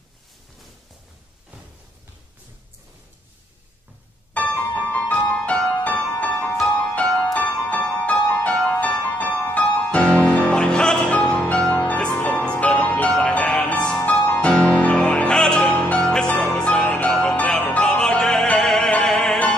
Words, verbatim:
(no speech)